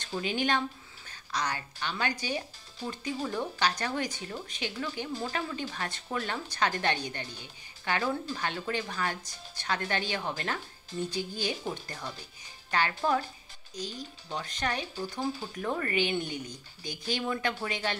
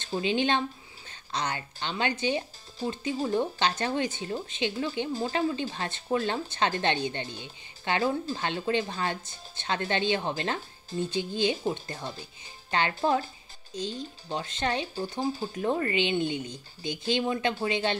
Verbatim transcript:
করে নিলাম। আর আমার যে কুর্তিগুলো কাঁচা হয়েছিল সেগুলোকে মোটামুটি ভাঁজ করলাম ছাদে দাঁড়িয়ে দাঁড়িয়ে, কারণ ভালো করে ভাঁজ ছাদে দাঁড়িয়ে হবে না, নিচে গিয়ে করতে হবে। তারপর এই বর্ষায় প্রথম ফুটলো রেন লিলি, দেখেই মনটা ভরে গেল।